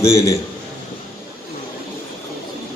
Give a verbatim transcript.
Bene.